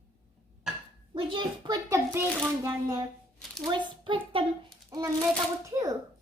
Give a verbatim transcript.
We just put the big one down there. Let's put them in the middle too.